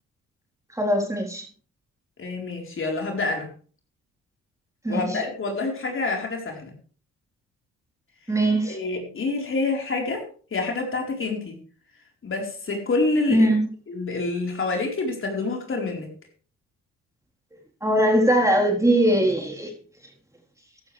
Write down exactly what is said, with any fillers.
خلاص ماشي. إيه ماشي، يلا هبدأ أنا. ماشي. وهبدأ لك والله بحاجة حاجة سهلة. ماشي. إيه إيه اللي هي حاجة هي حاجة بتاعتك انتي، بس كل ال- امم ال- اللي حواليكي بيستخدموها أكتر منك. هو دي سهلة أوي دي.